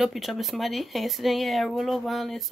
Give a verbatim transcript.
Picture of somebody, and yesterday, yeah, I roll over on this.